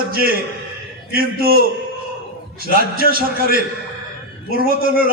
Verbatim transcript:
কিন্তু রাজ্য সরকারের পূর্বতন